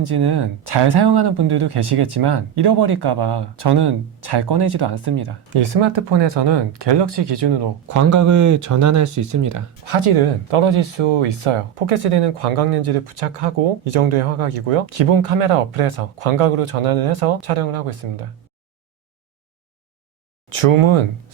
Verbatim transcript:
지는 잘 사용하는 분들도 계시겠지만 잃어버릴까봐 저는 잘 꺼내지도 않습니다. 이 스마트폰에서는 갤럭시 기준으로 광각을 전환할 수 있습니다. 화질은 떨어질 수 있어요. 포켓쓰리는 광각 렌즈를 부착하고 이 정도의 화각이고요. 기본 카메라 어플에서 광각으로 전환을 해서 촬영을 하고 있습니다. 줌은